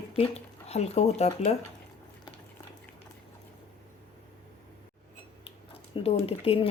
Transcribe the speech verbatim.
पीठ हलकं होतं आपलं. दोन ते तीन